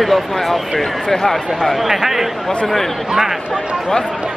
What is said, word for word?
Love my outfit. Say hi, say hi. Hey, hey. What's your name? Matt. What?